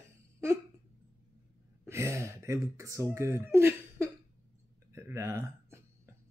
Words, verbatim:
Yeah, they look so good. Nah.